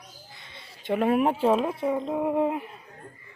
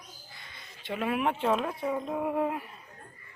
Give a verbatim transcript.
চলো মাম্মা, চলো চলো।